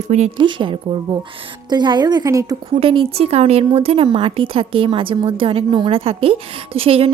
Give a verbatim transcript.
Definitely share করব। তো যাই হোক এখানে একটু খুঁটে নিচ্ছি, কারণ এর মধ্যে না মাটি থাকে, মাঝে মধ্যে অনেক নোংরা থাকে, তো সেই জন্য